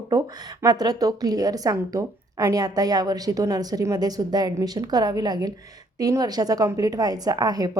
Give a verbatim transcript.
Photo मात्र तो clear सांगतो आणि आता यावर्षी तो नर्सरीमध्ये सुद्धा ॲडमिशन करावी लागेल. तीन वर्षाचा कंप्लीट व्हायचा आहे.